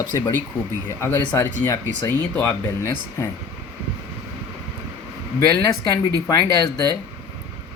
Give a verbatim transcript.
सबसे बड़ी खूबी है। अगर ये सारी चीज़ें आपकी सही हैं तो आप बैलेंस हैं। Balance can be defined as the